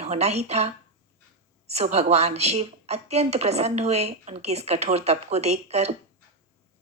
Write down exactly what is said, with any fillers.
होना ही था। सो भगवान शिव अत्यंत प्रसन्न हुए उनके इस कठोर तप को देखकर।